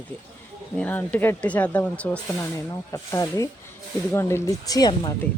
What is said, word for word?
ఇది నేను అంటు కట్టి చేద్దామని చూస్తున్నాను, నేను కట్టాలి. ఇదిగోండి లిచ్చి అన్నమాట.